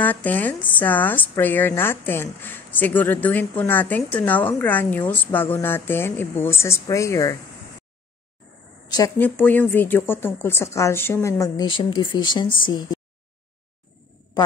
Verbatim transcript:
natin sa sprayer natin. Siguraduhin po natin tunaw ang granules bago natin ibuhos sa sprayer. Check niyo po yung video ko tungkol sa calcium and magnesium deficiency